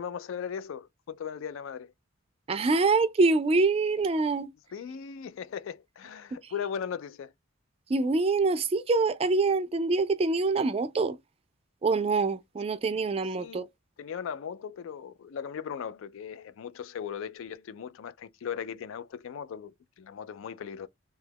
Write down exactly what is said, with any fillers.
vamos a celebrar eso, junto con el Día de la Madre. ¡Ajá, qué buena! Sí, pura buena noticia. Qué bueno, sí, yo había entendido que tenía una moto. ¿O no? ¿O no tenía una sí, moto? Tenía una moto, pero la cambió por un auto, que es mucho seguro. De hecho, yo estoy mucho más tranquilo ahora que tiene auto que moto, porque la moto es muy peligrosa.